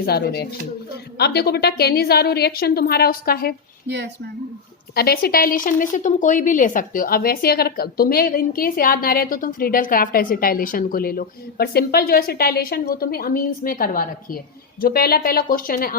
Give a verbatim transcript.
Cannizzaro reaction. अब देखो बेटा, कैनिज़ारो रिएक्शन तुम्हारा उसका है। Yes ma'am. अब एसिटाइलेशन में से तुम कोई भी ले सकते हो। अब वैसे अगर तुम्हें इनकेस याद ना रहे तो तुम फ्रीडल क्राफ्ट एसिटाइलेशन को ले लो, पर सिंपल जो एसिटाइलेशन वो तुम्हें अमीन्स में करवा रखी है। जो पहला पहला क्वेश्चन है